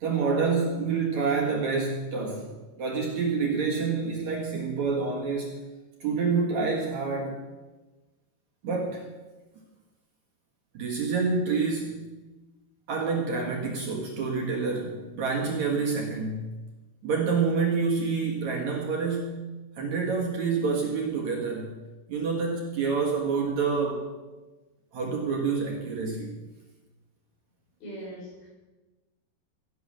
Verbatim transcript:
The models will try the best stuff. Logistic regression is like simple, honest student who tries hard. But decision trees are like dramatic so storyteller branching every second. But the moment you see random forest, hundred of trees gossiping together, you know the chaos about the how to produce accuracy.